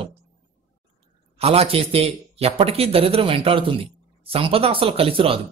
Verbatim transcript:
అలా చేస్తే ఎప్పటికీ దరిద్రం వెంటాడుతుంది, సంపద అసలు కలిసి రాదు.